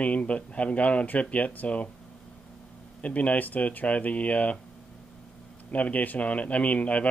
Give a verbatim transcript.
but haven't gone on a trip yet, so it'd be nice to try the uh, navigation on it. I mean, I've